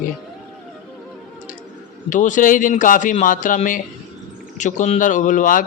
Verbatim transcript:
दूसरे ही दिन काफ़ी मात्रा में चुकंदर उबलवा